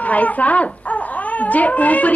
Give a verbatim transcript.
भाई साहब जे ऊपरी